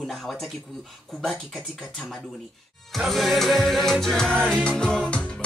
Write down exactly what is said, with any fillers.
na hawataki kubaki katika tamaduni.